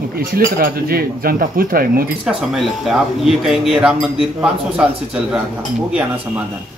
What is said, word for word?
इसलिए तो राजू जी जनता पूछ रहा है मोदी। इसका समय लगता है। आप ये कहेंगे राम मंदिर पाँच सौ साल से चल रहा था, हो गया ना समाधान।